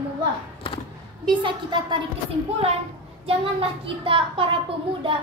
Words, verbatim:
Bisa kita tarik kesimpulan, janganlah kita para pemuda